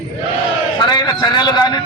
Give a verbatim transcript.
సరైన చర్యలు కానీ